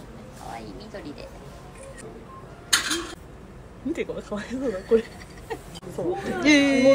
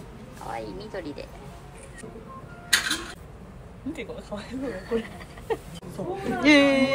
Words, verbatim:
かわいい緑で。見てこれかわいそうよこれ。そう。えー